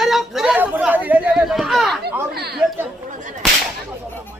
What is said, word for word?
அவன்